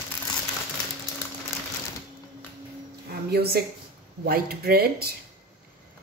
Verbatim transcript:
I'm using white bread.